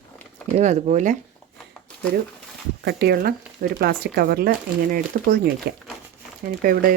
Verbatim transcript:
ഇതും അതുപോലെ ഒരു കട്ടിയുള്ള ഒരു പ്ലാസ്റ്റിക് കവറിൽ ഇങ്ങനെ എടുത്ത് പൊതിഞ്ഞ് വയ്ക്കാം. ഞാനിപ്പോൾ ഇവിടെ